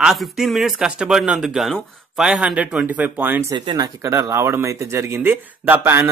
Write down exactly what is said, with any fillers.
ఆ fifteen minutes కష్టపడినందుకు గాను five hundred twenty five points అయితే నాకు ఇక్కడ రావడం అయితే జరిగింది. The panel